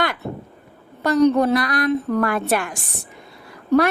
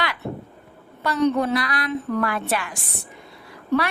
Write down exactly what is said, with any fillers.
Penggunaan majas.